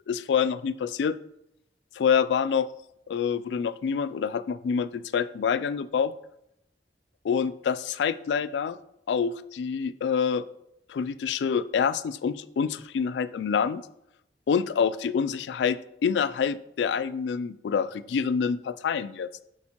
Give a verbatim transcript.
ist vorher noch nie passiert. Vorher war noch, äh, wurde noch niemand oder hat noch niemand den zweiten Wahlgang gebaut. Und das zeigt leider auch die äh, politische, erstens Un- Unzufriedenheit im Land und auch die Unsicherheit innerhalb der eigenen oder regierenden Parteien jetzt.